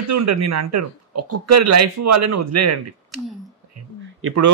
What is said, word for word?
ఉంటారు నేను అంటాను ఒక్కొక్కరి లైఫ్ వాళ్ళని వదిలేయండి. ఇప్పుడు